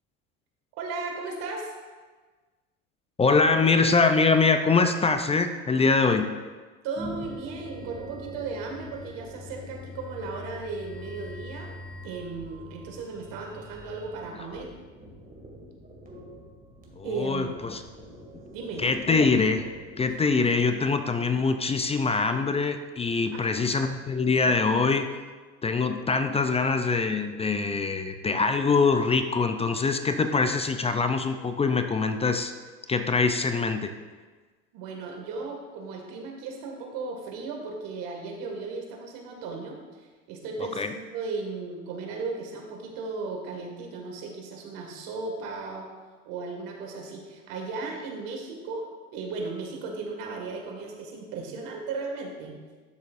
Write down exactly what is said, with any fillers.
Hola, ¿cómo estás? Hola Mirza, amiga mía, ¿cómo estás, eh? El día de hoy. Todo muy bien, con un poquito de hambre porque ya se acerca aquí como la hora del mediodía. Em, entonces se me estaba antojando algo para comer. Uy, Em, pues, Dime. ¿qué te diré? ¿Qué te diré? Yo tengo también muchísima hambre y precisamente el día de hoy tengo tantas ganas de, de, de algo rico. Entonces, ¿qué te parece si charlamos un poco y me comentas qué traes en mente? Bueno, yo como el clima aquí está un poco frío porque ayer llovió y estamos en otoño, estoy Ok. pensando en comer algo que sea un poquito calientito, no sé, quizás una sopa o alguna cosa así. Allá en México, eh, bueno, México tiene una variedad de comidas que es impresionante realmente.